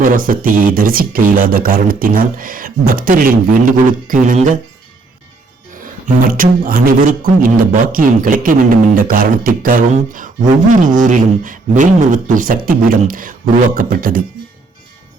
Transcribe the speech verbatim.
சக்தியை தரிசிக்க இயலாத காரணத்தினால் பக்தர்களின் வேண்டுகோளுக்கு இணங்க மற்றும் அனைவருக்கும் இந்த பாக்கியம் கிடைக்க வேண்டும் என்ற காரணத்திற்காகவும் ஒவ்வொரு ஊரிலும் மேல்மருவத்தூர் சக்தி பீடம் உருவாக்கப்பட்டது.